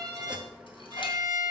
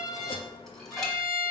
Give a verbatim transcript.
(no speech)